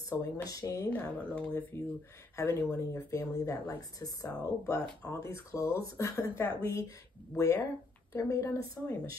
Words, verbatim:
sewing machine. I don't know if you have anyone in your family that likes to sew, but all these clothes that we wear, they're made on a sewing machine.